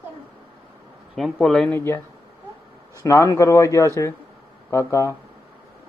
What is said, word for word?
Sompo લઈને ગયા, સ્નાન કરવા ગયા છે કાકા.